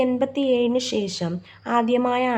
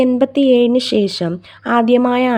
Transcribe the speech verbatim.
എൺപത്തി ഏഴിന് ശേഷം ആദ്യമായാണ്